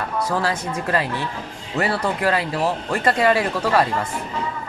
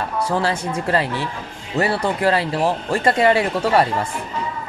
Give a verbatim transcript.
湘南新宿ラインに上野東京ラインでも追いかけられることがあります。